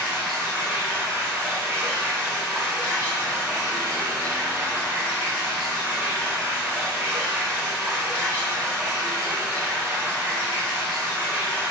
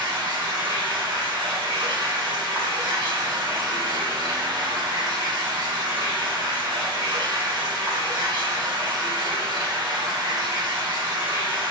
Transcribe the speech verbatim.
(no speech)